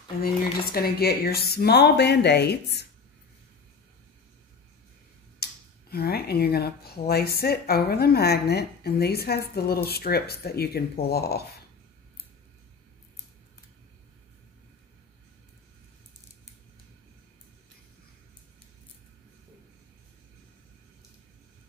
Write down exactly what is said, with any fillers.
And then you're just going to get your small Band-Aids. All right, and you're going to place it over the magnet. And these has the little strips that you can pull off.